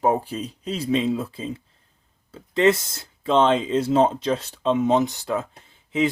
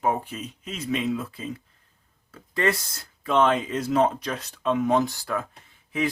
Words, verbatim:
bulky, he's mean looking. But this guy is not just a monster.